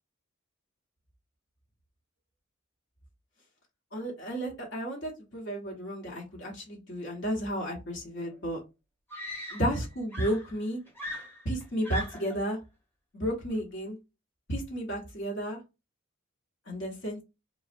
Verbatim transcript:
Unle- I let- I wanted to prove everybody wrong that I could actually do it, and that's how I persevered. But that school broke me, pieced me back together, broke me again, pieced me back together, and then sent